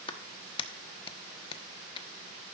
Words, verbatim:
(no speech)